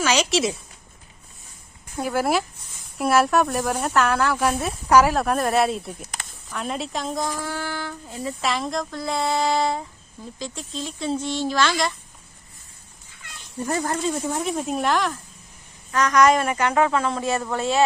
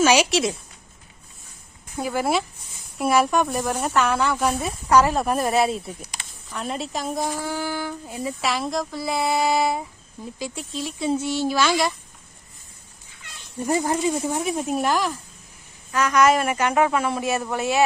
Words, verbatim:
மயக்கிடு. இங்கே பாருங்க, எங்கள் அல்ஃபா பிள்ளை பாருங்க தானாக உட்காந்து தரையில் உட்காந்து விளையாடிட்டு இருக்கு. அன்னடி தங்கம், என்ன தங்க பிள்ளை, இன்னும் பெற்று கிளி குஞ்சு, இங்கே வாங்க. இது மாதிரி மறுபடியும் பற்றி மறுபடியும் பார்த்தீங்களா? ஆ ஹாய், உன்னை கண்ட்ரோல் பண்ண முடியாது போலயே.